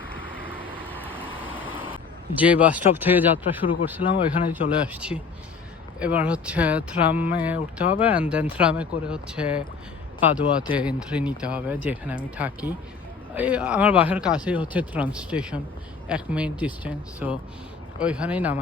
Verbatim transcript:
যে bus stop থেকে যাত্রা শুরু করছিলাম ওইখানে চলে আসছি। এবার হচ্ছে ট্রামে উঠতে হবে অ্যান্ড দেন ট্রামে করে হচ্ছে পাদুয়াতে এন্ট্রি নিতে হবে, যেখানে আমি থাকি। এই আমার বাসার কাছেই হচ্ছে ট্রাম স্টেশন, এক মিনিট ডিস্টেন্স। সো ওইখানেই নামা